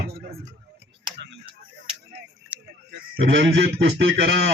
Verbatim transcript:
रणजित कुस्ती करा.